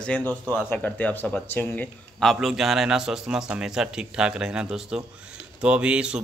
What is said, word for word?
कैसे हैं दोस्तों, आशा करते हैं आप सब अच्छे होंगे। आप लोग जहाँ रहना स्वस्थ मस्त हमेशा ठीक ठाक रहना दोस्तों। तो अभी सुबह